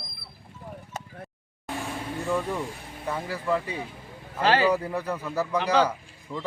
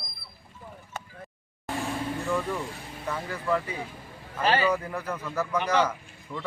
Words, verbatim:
ఈరోజు కాంగ్రెస్ పార్టీ ఐదవ దినోత్సవం సందర్భంగా నూట